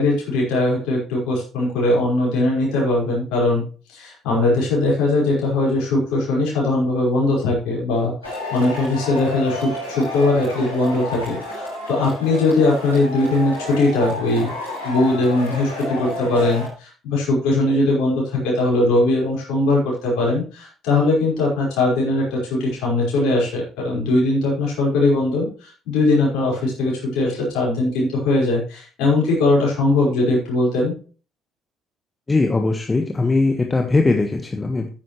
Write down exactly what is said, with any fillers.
এই ছুটিটা হয়তো একটু পোস্টপোন করে অন্য দিনে নিতে পারবেন। কারণ আমাদের দেশে দেখা যায় যেটা হয় যে শুক্র, শনি সাধারণভাবে বন্ধ থাকে বা অনেক অফিসে দেখা যায় শুক শুক্রবার এটলিস্ট বন্ধ থাকে। তো আপনি যদি আপনার এই দুই দিনের ছুটিটা ওই বুধ এবং বৃহস্পতি করতে পারেন বা শুক্র, শনি যদি বন্ধ থাকে তাহলে রবি এবং সোমবার করতে পারেন। তাহলে কিন্তু আপনার চার দিনের একটা ছুটি সামনে চলে আসে। কারণ দুই দিন তো আপনার সরকারি বন্ধ, দুই দিন আপনার অফিস থেকে ছুটি আসলে চার দিন কিন্তু হয়ে যায়। এমন কি করাটা সম্ভব যদি একটু বলতেন? জি, অবশ্যই। আমি এটা ভেবে দেখেছিলাম এব